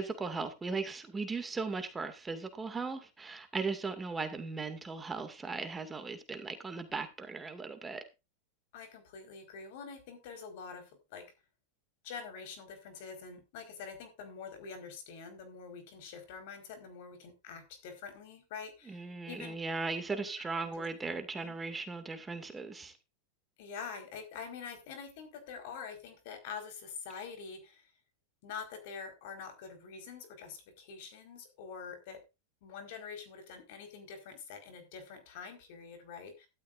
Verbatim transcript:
Physical health, we like s we do so much for our physical health. I just don't know why the mental health side has always been, like, on the back burner a little bit. I completely agree. Well, and I think there's a lot of, like, generational differences, and like I said, I think the more that we understand, the more we can shift our mindset and the more we can act differently, right? Mm, Even yeah, you said a strong word there, politically. generational differences. Yeah, I I I mean, I and I think that there are. I think that as a society, not that there are not good reasons or justifications or that one generation would have done anything different set in a different time period, right?